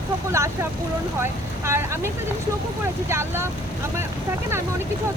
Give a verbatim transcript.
সকল আশা পূরণ হয়। আর আমি একটা জিনিস লক্ষ্য করেছি যে আল্লাহ আমার থাকে না, আমি অনেক কিছু